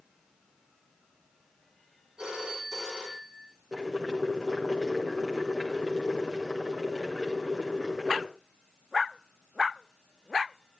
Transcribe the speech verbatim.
(no speech)